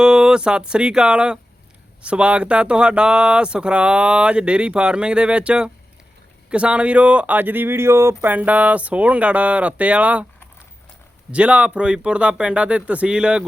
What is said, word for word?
ਸਤਿ ਸ੍ਰੀ ਅਕਾਲ, ਸਵਾਗਤ ਹੈ ਤੁਹਾਡਾ ਸੁਖਰਾਜ ਡੇਅਰੀ ਫਾਰਮਿੰਗ ਦੇ ਵਿੱਚ। ਕਿਸਾਨ ਵੀਰੋ, ਅੱਜ ਦੀ ਵੀਡੀਓ ਪਿੰਡ ਸੋਹਣਗੜ੍ਹ ਰੱਤੇ ਵਾਲਾ, ਜ਼ਿਲ੍ਹਾ ਫਿਰੋਜ਼ਪੁਰ ਦਾ ਪਿੰਡ ਹੈ ਤੇ ਤਹਿਸੀਲ